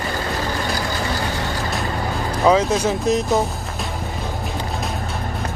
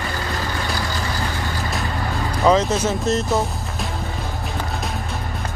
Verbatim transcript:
Avete sentito?